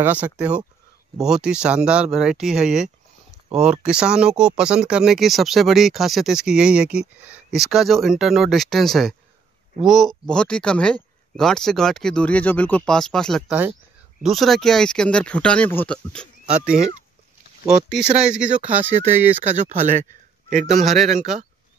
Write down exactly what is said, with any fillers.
लगा सकते हो। बहुत ही शानदार वैरायटी है ये और किसानों को पसंद करने की सबसे बड़ी खासियत इसकी यही है कि इसका जो इंटरनोड डिस्टेंस है वो बहुत ही कम है। गांठ से गांठ की दूरी है जो बिल्कुल पास पास लगता है। दूसरा क्या है, इसके अंदर फुटाने बहुत आती हैं। और तीसरा इसकी जो खासियत है, ये इसका जो फल है एकदम हरे रंग का